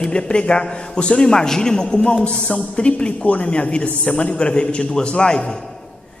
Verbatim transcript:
Bíblia é pregar. Você não imagina, irmão, como uma unção triplicou na minha vida essa semana que eu gravei vinte e duas lives?